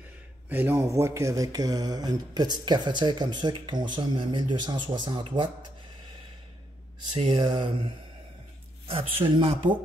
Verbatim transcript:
Mais là, on voit qu'avec euh, une petite cafetière comme ça qui consomme mille deux cent soixante watts, c'est euh, absolument pas